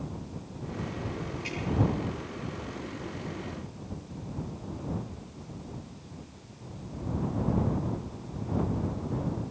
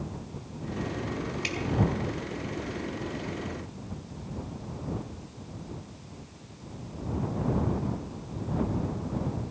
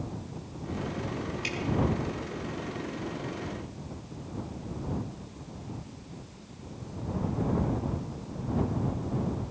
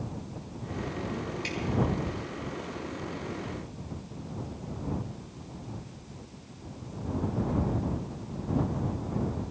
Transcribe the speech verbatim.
(no speech)